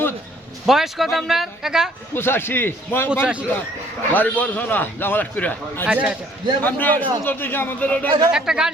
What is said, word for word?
বয়স কত আপনার কাকা? পঁচাশি। পঁচাশি বাড়ি বড় জামালাট করে। আচ্ছা আচ্ছা একটা গান